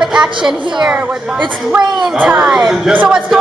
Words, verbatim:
Action here. It's rain time. So what's going